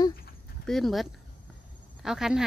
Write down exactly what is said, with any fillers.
ตื่นเบิดเอาคันหา